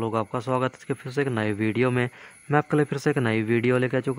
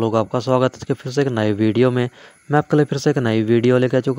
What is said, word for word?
लोग आपका स्वागत है कि फिर से एक नए वीडियो में। मैं आपके लिए फिर से एक नई वीडियो लेकर आ चुका